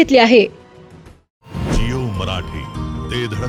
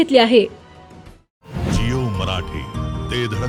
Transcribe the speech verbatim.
आहे. जिओ मराठी ते